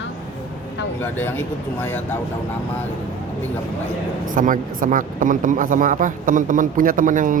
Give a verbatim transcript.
tahu. Nggak ada yang ikut, cuma ya tahu-tahu nama gitu, tapi nggak pernah ikut. Sama sama teman-teman sama apa? Teman-teman punya teman yang